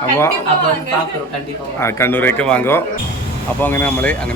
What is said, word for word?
അപ്പോൾ കണ്ണൂരേക്ക് വാങ്ങോ. അപ്പോൾ അങ്ങനെ നമ്മൾ അങ്ങനെ